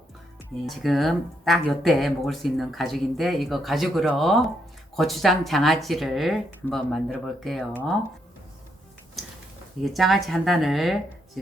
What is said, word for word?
예, 지금 딱 요때 먹을 수 있는 가죽인데 이거 가죽으로 고추장 장아찌를 한번 만들어 볼게요. 이게 장아찌 한 단을